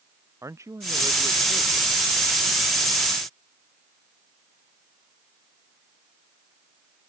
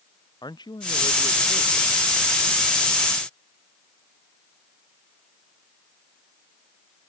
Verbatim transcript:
Aren't you in the regular church?